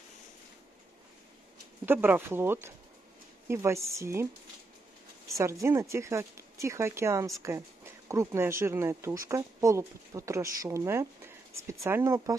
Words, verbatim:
Доброфлот, Иваси, сардина тихо, тихоокеанская, крупная жирная тушка, полупотрошенная, специального